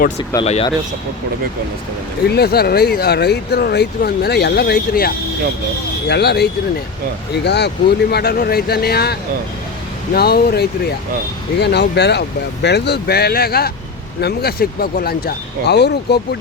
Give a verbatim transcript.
Support ಸಿಗ್ತಲ್ಲ, ಯಾರ್ಯಾರು support ಕೊಡಬೇಕು ಅನ್ನಿಸ್ತದೆ? ಇಲ್ಲ ಸರ್, ರೈ ರೈತರು ರೈತರು ಅಂದಮೇಲೆ ಎಲ್ಲ ರೈತರಿಯ ಎಲ್ಲ ರೈತರನ್ನೇ. ಈಗ ಕೂಲಿ ಮಾಡೋರು ರೈತನೇ, ನಾವು ರೈತರಿಯ. ಈಗ ನಾವು ಬೆಳೆ ಬೆಳೆದು ಬೆಳೆಗ ನಮ್ಗೆ ಸಿಗ್ಬೇಕು ಲಂಚ. ಅವರು ಕೊಪ್ಪು